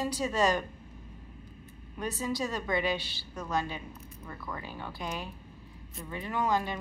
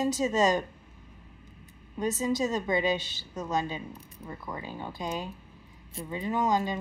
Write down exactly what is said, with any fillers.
Listen to the, listen to the British, the London recording, okay? The original London